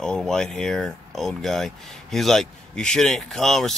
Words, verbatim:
old white hair, old guy. He's like, you shouldn't come or